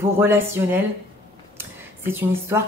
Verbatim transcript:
Pour relationnel, c'est une histoire